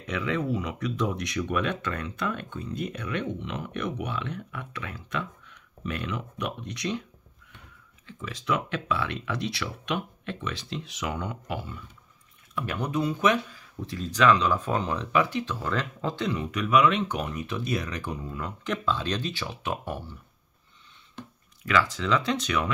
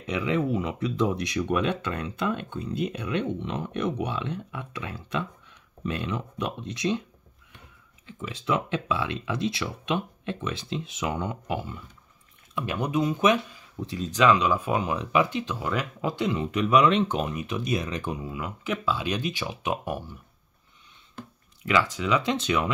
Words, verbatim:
R uno più dodici è uguale a trenta e quindi R uno è uguale a trenta meno dodici e questo è pari a diciotto e questi sono ohm. Abbiamo dunque, utilizzando la formula del partitore, ottenuto il valore incognito di R con uno che è pari a diciotto ohm. Grazie dell'attenzione.